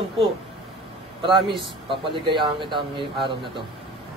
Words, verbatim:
po. Promise, papaligayahan kita ngayong araw na to.